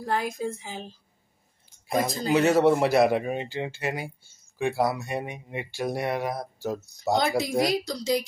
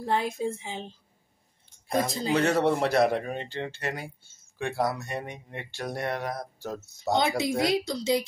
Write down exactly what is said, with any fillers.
Life is hello. मुझे तो बहुत मजा आ रहा है क्योंकि इंटरनेट है नहीं, कोई काम है नहीं, नेट चलने आ रहा तो बात और टीवी तुम देख